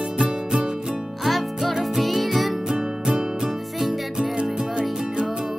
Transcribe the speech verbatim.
I've got a feeling, I think that everybody knows.